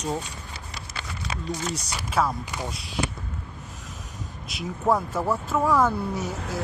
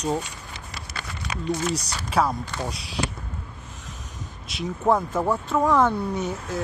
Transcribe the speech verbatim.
Luis Campos, cinquantaquattro anni.